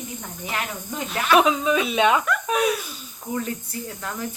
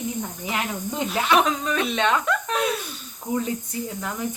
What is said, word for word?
ഇനി നനയാനൊന്നുമില്ല ഒന്നുമില്ല കുളിച്ച് എന്താന്ന് വെച്ചാൽ